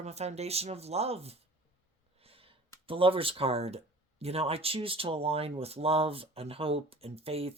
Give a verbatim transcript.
from a foundation of love. The Lover's card. You know, I choose to align with love and hope and faith